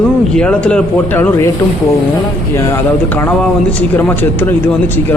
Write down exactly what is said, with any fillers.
ஏலத்தில் போட்டாலும் ரேட்டும் போகும். அதாவது கனவா வந்து சீக்கிரமாக செத்துடும், இது வந்து சீக்கிரம்